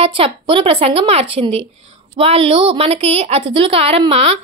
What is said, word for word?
చప్పున ప్రసంగం మార్చింది. వాళ్ళు మనకి అతిథులు కారమ్మా,